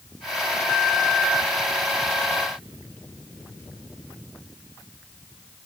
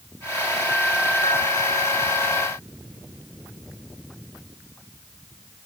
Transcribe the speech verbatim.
(no speech)